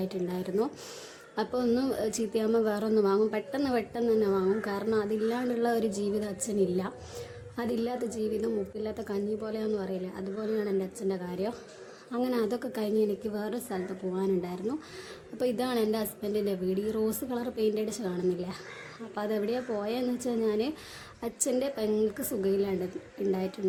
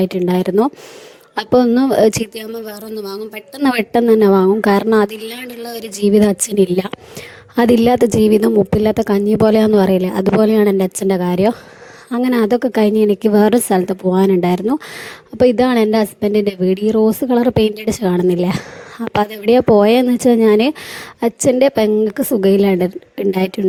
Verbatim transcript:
ആയിട്ടുണ്ടായിരുന്നു. അപ്പോൾ ഒന്ന് ചീത്തയാകുമ്പോൾ വേറൊന്ന് വാങ്ങും, പെട്ടെന്ന് പെട്ടെന്ന് തന്നെ വാങ്ങും. കാരണം അതില്ലാണ്ടുള്ള ഒരു ജീവിതം അച്ഛനില്ല. അതില്ലാത്ത ജീവിതം ഉപ്പില്ലാത്ത കഞ്ഞി പോലെയാണെന്ന് പറയില്ലേ, അതുപോലെയാണ് എൻ്റെ അച്ഛൻ്റെ കാര്യം. അങ്ങനെ അതൊക്കെ കഴിഞ്ഞ് എനിക്ക് വേറൊരു സ്ഥലത്ത് പോകാനുണ്ടായിരുന്നു. അപ്പോൾ ഇതാണ് എൻ്റെ ഹസ്ബൻഡിൻ്റെ വീട്. ഈ റോസ് കളർ പെയിൻ്റ് അടിച്ച് കാണുന്നില്ലേ, അപ്പോൾ അതെവിടെയാണ് പോയതെന്ന് വെച്ചാൽ ഞാൻ അച്ഛൻ്റെ പെങ്ങൾക്ക് സുഖയില്ലാണ്ട് ഉണ്ടായിട്ടുണ്ട്.